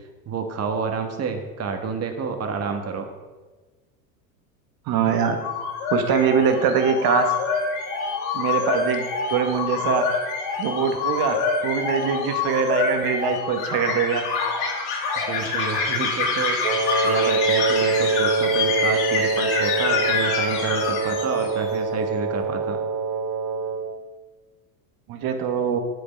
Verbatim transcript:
वो खाओ आराम से, कार्टून देखो और आराम करो। हाँ यार, उस टाइम ये भी लगता था कि काश मेरे पास भी डोरेमोन जैसा रोबोट होगा, वो भी मेरे लिए गिफ्ट वगैरह लाएगा, मेरी लाइफ को अच्छा कर देगा। बिल्कुल मुझे तो याद आता है कि मैं तो सोचता था कि काश मेरे पास होता तो मैं टाइम ट्रैवल कर पाता और काफ़ी सारी चीज़ें कर पाता। मुझे तो